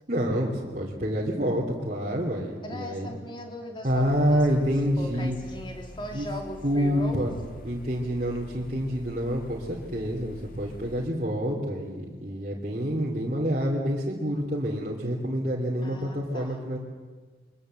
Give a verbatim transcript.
Não, você pode pegar de volta, claro. Aí, e Era essa a aí. minha dúvida, só porque Ah, assim, se colocar entendi. esse dinheiro e só joga o free roll. Desculpa. Entendi, não, não tinha entendido. Não, com certeza. Você pode pegar de volta. E, e é bem, bem maleável, bem seguro também. Eu não te recomendaria nenhuma Ah, tá. plataforma